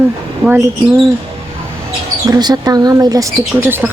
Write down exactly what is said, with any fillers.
Wallet mo. Pero sa tanga, may lastik ko. Tapos